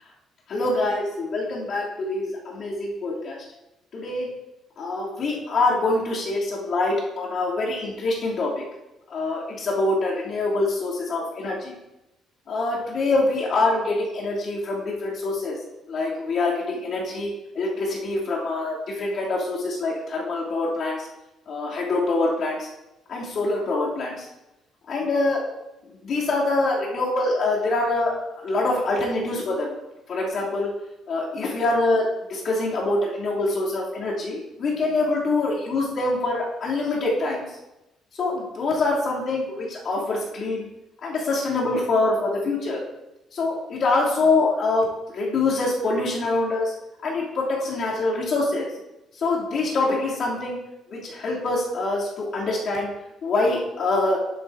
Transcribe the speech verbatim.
Hello, guys, welcome back to this amazing podcast. Today, uh, we are going to shed some light on a very interesting topic. Uh, it's about uh, renewable sources of energy. Uh, today, we are getting energy from different sources. Like we are getting energy, electricity from uh, different kind of sources like thermal power plants, uh, hydropower plants, and solar power plants. And uh, these are the renewable. Uh, there are a lot of alternatives for them. For example, uh, if we are uh, discussing about a renewable source of energy, we can able to use them for unlimited times. So those are something which offers clean and sustainable for, for the future. So it also uh, reduces pollution around us and it protects natural resources. So this topic is something which help us, us to understand why uh,